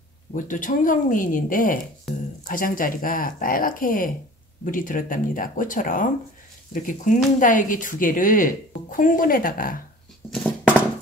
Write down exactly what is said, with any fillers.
이것도 청성미인인데 그 가장자리가 빨갛게 물이 들었답니다. 꽃처럼. 이렇게 국민다육이 두 개를 콩분에다가